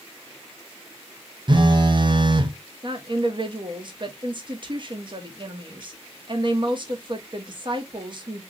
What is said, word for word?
Not individuals, but institutions are the enemies, and they most afflict the disciples who